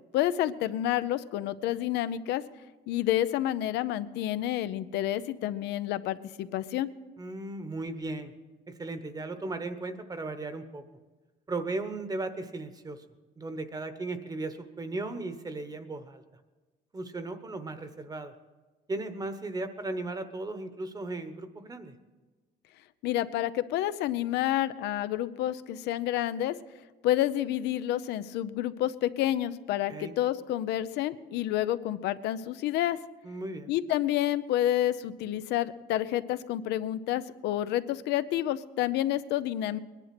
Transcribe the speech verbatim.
Puedes alternarlos con otras dinámicas y de esa manera mantiene el interés y también la participación. Mm, muy bien, excelente, ya lo tomaré en cuenta para variar un poco. Probé un debate silencioso, donde cada quien escribía su opinión y se leía en voz alta. Funcionó con los más reservados. ¿Tienes más ideas para animar a todos, incluso en grupos grandes? Mira, para que puedas animar a grupos que sean grandes, puedes dividirlos en subgrupos pequeños para que Ok, todos conversen y luego compartan sus ideas. muy bien. Y también puedes utilizar tarjetas con preguntas o retos creativos. También esto dinamiza